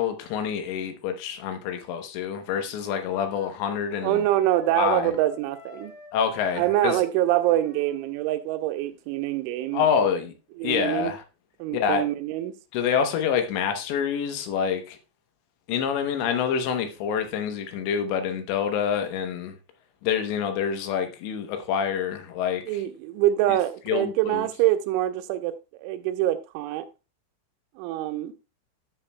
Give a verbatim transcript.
twenty-eight, which I'm pretty close to, versus like a level one hundred and... Oh, no, no, that five. Level does nothing. Okay. I meant like your level in game, when you're like level eighteen in game. Oh, yeah. From yeah. playing minions. Do they also get like masteries? Like, you know what I mean? I know there's only four things you can do, but in Dota and there's, you know, there's like, you acquire like... With the character mastery, it's more just like a, it gives you a taunt. Um...